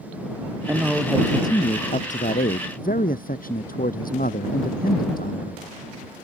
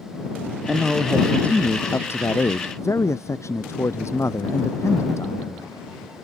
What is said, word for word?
Emo had continued up to that age very affectionate toward his mother and dependent on her.